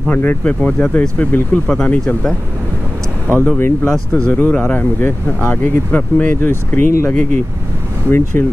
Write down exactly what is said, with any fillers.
Hundred पे पहुंच जाते हैं, इस पे बिल्कुल पता नहीं चलता है। ऑल्दो विंड ब्लास्ट तो ज़रूर आ रहा है मुझे। आगे की तरफ में जो स्क्रीन लगेगी विंडशील्ड